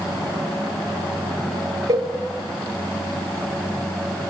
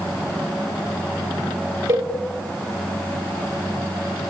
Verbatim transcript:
(no speech)